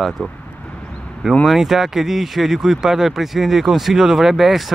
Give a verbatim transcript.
L'umanità che dice, di cui parla il Presidente del Consiglio, dovrebbe essere